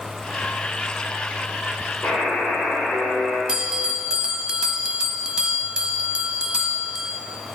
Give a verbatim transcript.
(no speech)